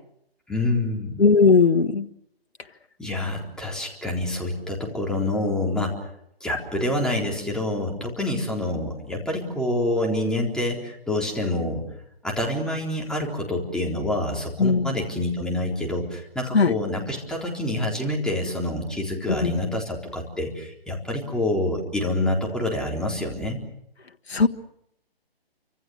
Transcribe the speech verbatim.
うーん。うーん。いや、確かにそういったところの、ま、ギャップではないですけど、特にその、やっぱりこう、人間ってどうしても当たり前にあることっていうのは、そこうん。まで気に留めないけど、なんかはい。こう、無くした時に初めてその気づくありうん。がたさとかって、やっぱりこう、いろんなところでありますよね。そ